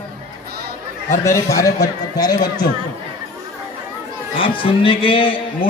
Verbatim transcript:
और मेरे प्यारे प्यारे बच्चों, आप सुनने के